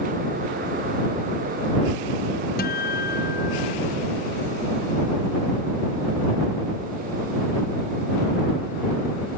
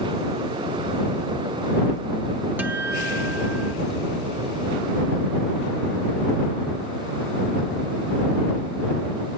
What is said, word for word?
(no speech)